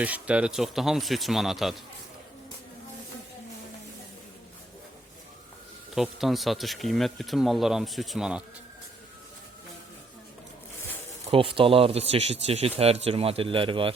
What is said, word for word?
Çeşidləri çoxdur, hamısı üç manatadır. Topdan satış qiymət, bütün mallar hamısı üç manatdır. Koftalardır, çeşid-çeşid hər cür modelləri var.